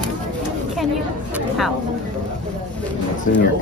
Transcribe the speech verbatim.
Can you? How? It's in your